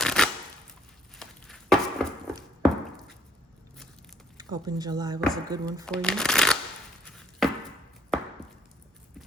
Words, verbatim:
Hoping July was a good one for you.